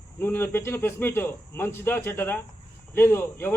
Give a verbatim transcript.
నువ్వు నిన్న పెట్టిన ప్రెస్ మీట్ మంచిదా చెడ్డదా లేదు ఎవరు